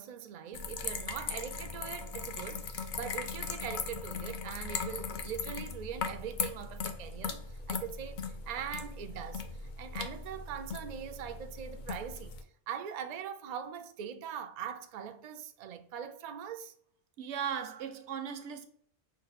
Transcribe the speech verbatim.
person's life. If you're not addicted to it, it's good. But if you get addicted to it and it will literally ruin everything out of your career, I could say, and it does. And another concern is, I could say, the privacy. Are you aware of how much data apps collect us uh, like collect from us? Yes, it's honestly